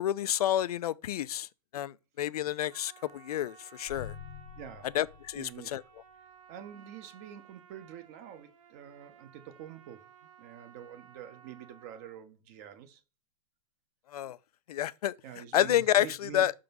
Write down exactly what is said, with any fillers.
really solid, you know, piece. Um, maybe in the next couple years for sure. Yeah, I definitely see his really. potential. And he's being compared right now with uh, Antetokounmpo, uh, the one, the maybe the brother of Giannis. Oh yeah, Yeah, he's I think being he's actually being that